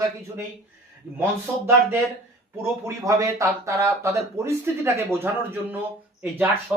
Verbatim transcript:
কিছু নেই। মনসবদারদের পুরোপুরিভাবে তারা তাদের পরিস্থিতিটাকে বোঝানোর জন্য এই জাট